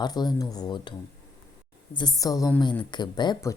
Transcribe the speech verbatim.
забарвлену воду. З соломинки Б